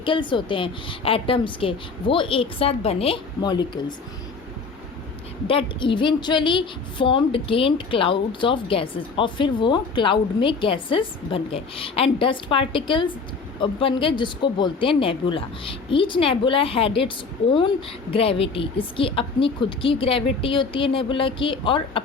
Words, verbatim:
Molecules होते हैं atoms के, वो एक साथ बने molecules that eventually formed gained clouds of gases, और फिर वो क्लाउड में गैसेस बन गए एंड डस्ट पार्टिकल्स बन गए जिसको बोलते हैं nebula. Each nebula had its own gravity, इसकी अपनी खुद की ग्रेविटी होती है नेबुला की और